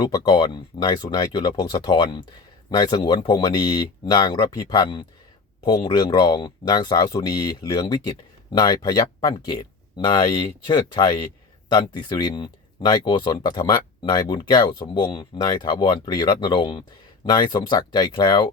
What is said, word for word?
รุปกรณ์นายสุนัยจุลพงศธรนายสงวนพงมณีนางรพิพันธ์พงเรืองรองนางสาวสุนีเหลืองวิจิตรนายพยัพปั้นเกตนายเชิดชัยตันติสิรินนายโกศลปัทมะนายบุญแก้วสมวงนายถาวรตรีรัตนรงค์นายสมศักดิ์ใจแคล้ว